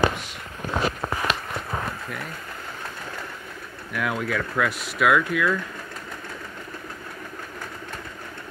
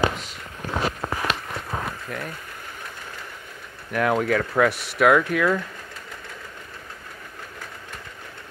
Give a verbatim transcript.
Okay. Now we got to press start here.